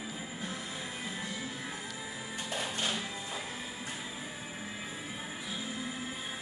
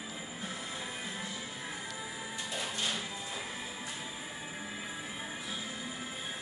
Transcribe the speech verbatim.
(no speech)